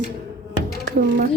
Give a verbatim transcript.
Kırmızı.